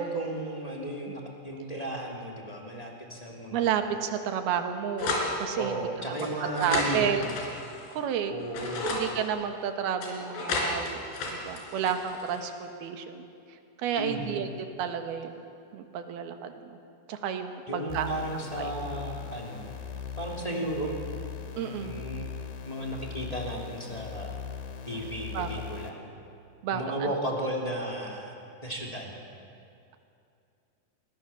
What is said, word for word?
Kung ano yung naka yung tirahan mo 'di ba malapit sa mga Malapit sa trabaho mo, kasi hindi Oo, ka na 'tsaka yung mga magta-travel. nakalive. Korek, hindi Oo. ka na magta-travel ng malayo, 'di ba? Wala kang transportation. Kaya ideal din Mm. talaga yun, yung paglalakad mo, 'tsaka yung Yung parang sa pagkakasakay mo. ano, parang sa Europe, Mm. yung mga nakikita natin sa T-V, Bakit? pelikula. Yung Bakit, mga ano? walkable na na siyudad.